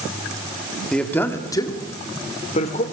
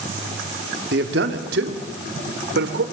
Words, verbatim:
They have done it too. But of course,